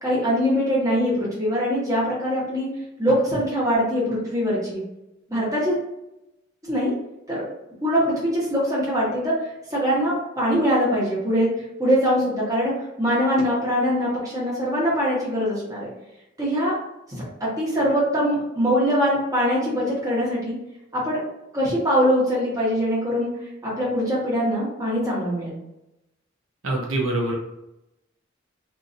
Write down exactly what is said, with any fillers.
काही अनलिमिटेड नाहीये पृथ्वीवर आणि ज्या प्रकारे आपली लोकसंख्या वाढतीये पृथ्वीवरची, भारताचीच नाही तर पूर्ण पृथ्वीचीच लोकसंख्या वाढते, तर सगळ्यांना पाणी मिळालं पाहिजे पुढे पुढे जाऊन सुद्धा. कारण मानवांना, प्राण्यांना, पक्ष्यांना सर्वांना पाण्याची गरज असणार आहे. तर ह्या स अति सर्वोत्तम मौल्यवान पाण्याची बचत करण्यासाठी आपण कशी पावलं उचलली पाहिजे जेणेकरून आपल्या पुढच्या पिढ्यांना पाणी चांगलं मिळेल? अगदी बरोबर.